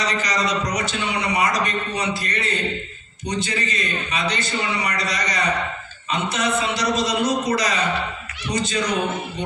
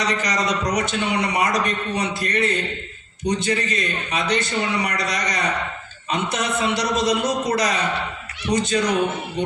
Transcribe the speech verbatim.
ಅಧಿಕಾರದ ಪ್ರವಚನವನ್ನು ಮಾಡಬೇಕು ಅಂತ ಹೇಳಿ ಪೂಜ್ಯರಿಗೆ ಆದೇಶವನ್ನು ಮಾಡಿದಾಗ ಅಂತಹ ಸಂದರ್ಭದಲ್ಲೂ ಕೂಡ ಪೂಜ್ಯರು